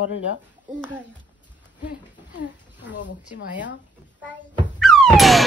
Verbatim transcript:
뭐를요? 이거요. 응. 뭐 먹지 마요. 빠이.